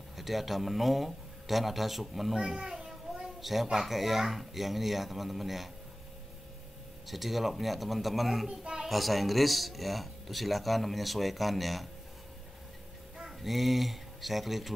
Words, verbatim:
Jadi ada menu dan ada sub menu. Saya pakai yang yang ini ya teman-teman ya. Jadi kalau punya teman-teman bahasa Inggris ya, itu silakan menyesuaikan ya. Ini saya klik dulu.